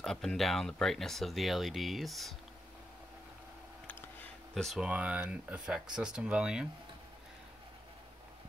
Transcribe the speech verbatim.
up and down the brightness of the L E Ds. This one affects system volume.